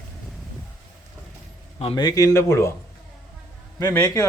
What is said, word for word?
ආ මේකේ ඉන්න පුළුවන්. මේ මේකේ